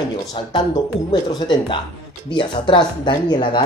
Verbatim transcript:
años, saltando un metro setenta. Días atrás, Daniela García